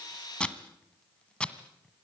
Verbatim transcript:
(no speech)